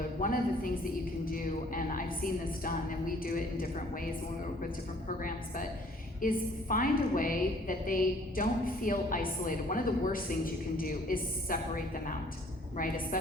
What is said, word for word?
One of the things that you can do, and I've seen this done, and we do it in different ways when we work with different programs, but is find a way that they don't feel isolated. One of the worst things you can do is separate them out, right? Especially